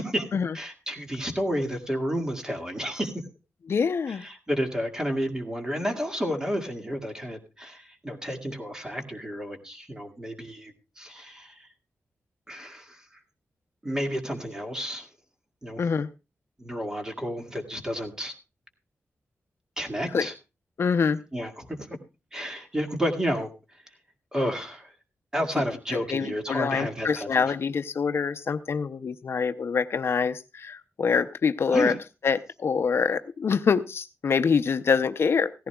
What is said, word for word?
Mhm. to the story that the room was telling. Yeah. That it, uh, kinda made me wonder and that's also another thing here that I kinda, you know, take into a factor here, like, you know, maybe maybe it's something else, you know, Mhm. neurological that just doesn't Click. connect. Mhm. Yeah. Yeah, but, you know, ugh, Do outside you of think that joking maybe here, it's hard to borderline have that type of personality disorder or something where he's not able to recognize where people are upset or maybe he just doesn't care?